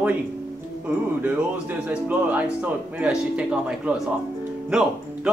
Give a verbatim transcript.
Oi, ooh, the hose, there's explode. I thought maybe I should take all my clothes off. No, don't.